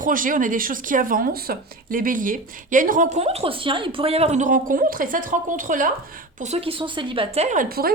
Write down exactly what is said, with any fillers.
projets, on a des choses qui avancent, les béliers. Il y a une rencontre aussi, hein, il pourrait y avoir une rencontre, et cette rencontre-là, pour ceux qui sont célibataires, elle pourrait